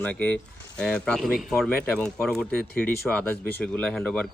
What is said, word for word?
আপনাকে প্রাথমিক ফরম্যাট এবং পরবর্তী থ্রি ডি শো আদার্স বিষয়গুলো হ্যান্ড ওভার